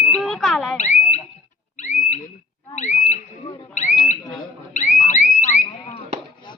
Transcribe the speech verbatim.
तू काला है